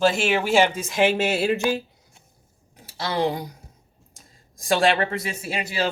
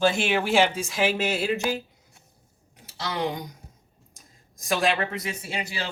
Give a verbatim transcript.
But here we have this Hangman energy. Um, so that represents the energy of